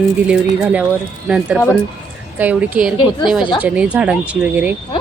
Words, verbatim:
Delivery झाल्यावर नंतर पण काही एवढी केअर होत नाही माझ्याच्याने झाडांची वगैरे.